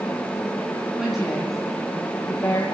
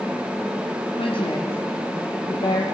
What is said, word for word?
twenty-eight. Prepare.